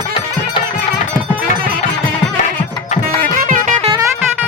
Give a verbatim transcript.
(no speech)